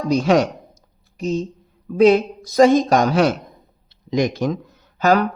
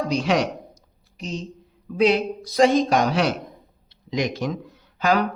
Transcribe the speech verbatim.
भी हैं कि वे सही काम हैं, लेकिन हम